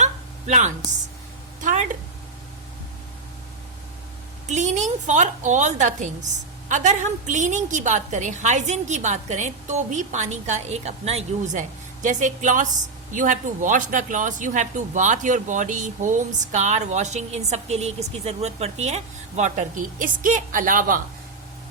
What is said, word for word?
plants. Third, cleaning for all the things. अगर हम cleaning की बात करें, हाइजीन की बात करें, तो भी पानी का एक अपना यूज है. जैसे clothes, you have to wash the clothes, you have to bath your body, Holmes, car washing, इन सब के लिए किसकी जरूरत पड़ती है? वाटर की. इसके अलावा